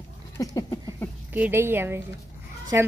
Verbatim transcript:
कीड़े ही है वैसे।